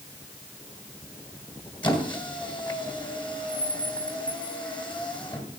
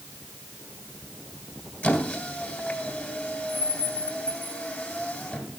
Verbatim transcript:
(no speech)